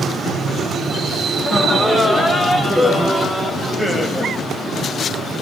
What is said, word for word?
(no speech)